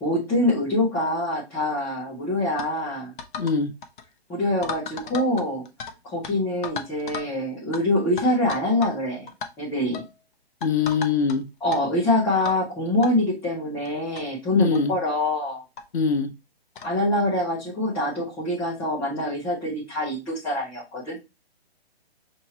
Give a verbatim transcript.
모든 의료가 다 무료야. 음. 무료여가지고 거기는 이제 의료 의사를 안 하려 그래 애들이. 음. 어 의사가 공무원이기 때문에 돈을 못 음. 벌어. 음. 안 하려 그래가지고 나도 거기 가서 만난 의사들이 다 이쪽 사람이었거든.